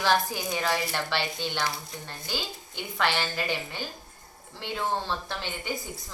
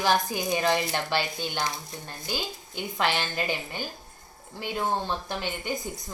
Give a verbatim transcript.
వాసి hair oil డబ్బా అయితే ఇలా ఉంటుందండి. ఇది ఫైవ్ హండ్రెడ్ ఎంఎల్. మీరు మొత్తం ఏదైతే సిక్స్